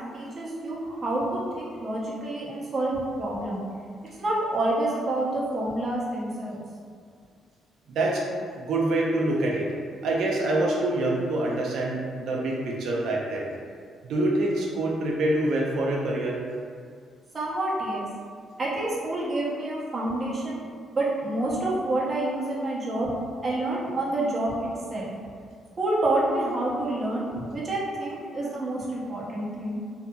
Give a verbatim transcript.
teaches you how to think logically and solve a problem. It's not always about the formulas themselves. That's good way to look at it. I guess I was too young to understand the big picture back then. Do you think school prepared you well for a career? Somewhat, yes. I think school gave me a foundation, but most of what I use in my job, I learned on the job itself. School taught me how to learn, which I think is the most important thing.